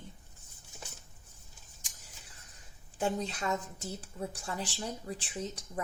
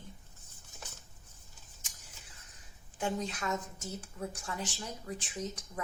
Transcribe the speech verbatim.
Then we have deep replenishment, retreat,